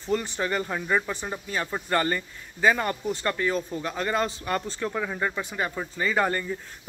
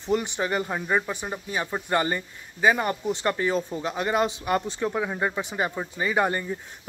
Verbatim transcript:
Full struggle hundred percent अपनी efforts डालें, then आपको उसका पे ऑफ होगा। अगर आप आप उसके ऊपर हंड्रेड परसेंट एफर्ट्स नहीं डालेंगे